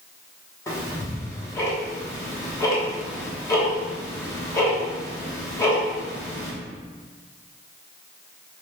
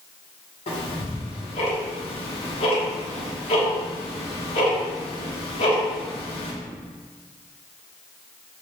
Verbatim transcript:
(no speech)